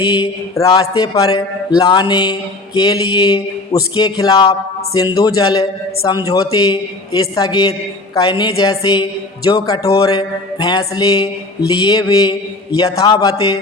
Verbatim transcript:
रास्ते पर लाने के लिए उसके खिलाफ सिंधु जल समझौते स्थगित करने जैसे जो कठोर फैसले लिए वे यथावत